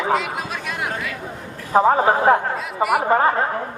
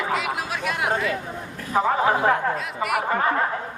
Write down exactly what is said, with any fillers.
सवाल बनता है, सवाल बड़ा है।